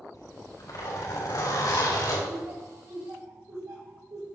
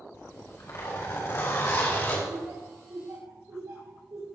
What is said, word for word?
(no speech)